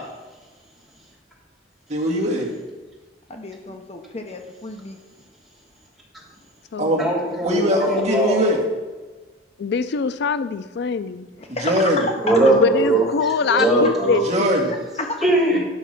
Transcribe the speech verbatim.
Then where you at? I did something so petty as to free me. So, oh, where you at? Where you at? Bitch, you was trying to be funny. Jordan. But it's cool. I keep it. Jordan.